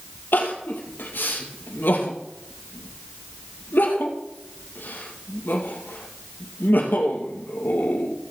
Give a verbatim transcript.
No. No. No. No. No.